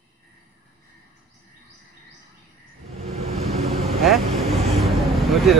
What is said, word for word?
হ্যাঁ